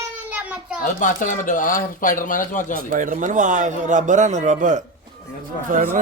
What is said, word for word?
അത് മാച്ചാൻ പറ്റും. ആ സ്പൈഡർമാനെ മാച്ചാൽ മതി. Spiderman റബ്ബറാണ്, rubber.